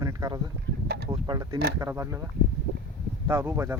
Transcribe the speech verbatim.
नीट करायचं. पाऊस पडला ते नीट करायचं आपल्याला. दहा रुपयाचा